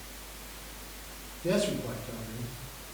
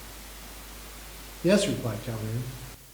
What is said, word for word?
Yes, replied Calhoun.